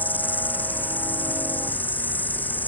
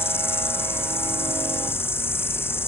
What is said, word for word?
(no speech)